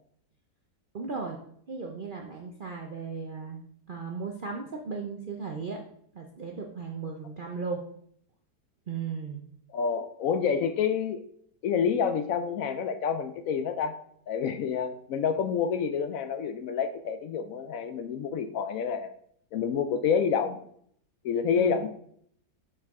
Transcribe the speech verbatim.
Đúng rồi, ví dụ như là bạn xài về, à, à, mua sắm shopping siêu thị á là sẽ được hoàn mười phần trăm luôn. Ừm. Ồ, ủa vậy thì cái ý là lý do vì sao ngân hàng nó lại cho mình cái tiền đó ta? Tại vì à, mình đâu có mua cái gì từ ngân hàng đâu. Ví dụ như mình lấy cái thẻ tín dụng của ngân hàng, như mình đi mua cái điện thoại chẳng hạn, thì mình mua của thế giới di động thì là thế giới di động. Ừm.